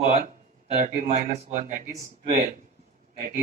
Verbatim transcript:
one, thirteen minus one, that is twelve. That is